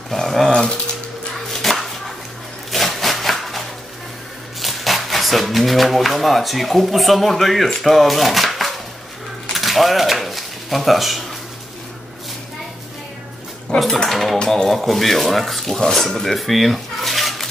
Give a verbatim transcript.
Parādu. Sad mi ovo domaći kupusa možda i je, šta znam. Aj, aj, kontaš. Ostavit ćemo ovo malo ovako bijelo, neka skuha se, bude fino.